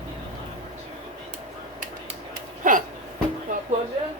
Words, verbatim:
Huh. Not plugged in?